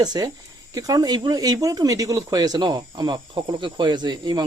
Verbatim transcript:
আছে কি কাৰণ এইবোৰ এইবোৰেতো মেডিকেলত খুৱাই আছে ন আমাক সকলোকে খুৱাই আছে এই